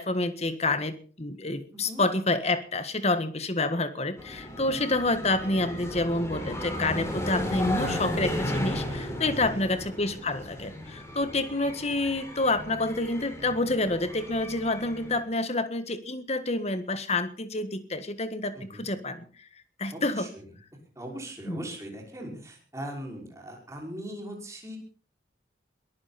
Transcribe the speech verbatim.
প্ল্যাটফর্মের যে গানের উম এ হু, হু। Spotify অ্যাপটা সেটা অনেক বেশি ব্যবহার করেন। তো সেটা হয়তো আপনি, আপনি যেমন বললেন যে গানের প্রতি আপনি এমনিও শখের একটা জিনিস। তো এটা আপনার কাছে বেশ ভালো লাগে। তো টেকনোলজি তো আপনার কথা থেকে কিন্তু এটা বোঝা গেল যে টেকনোলজির মাধ্যমে কিন্তু আপনি আসলে আপনার যে entertainment বা শান্তির যে দিকটা সেটা কিন্তু হু, আপনি হু। খুঁজে পান। তাই তো? অবশ্যই, অবশ্যই, হুম। অবশ্যই। দেখেন আম আ আমি হচ্ছি